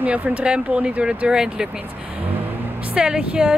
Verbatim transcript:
Nu over een drempel, niet door de deur heen, het lukt niet. Stelletje,